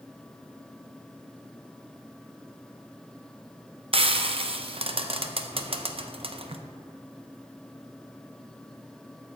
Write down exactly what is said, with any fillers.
(no speech)